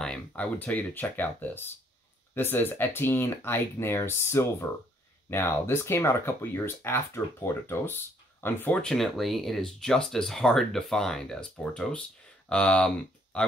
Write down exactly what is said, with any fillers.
I would tell you to check out this. This is Etienne Aigner's Silver. Now, this came out a couple years after Porthos. Unfortunately, it is just as hard to find as Porthos. Um, I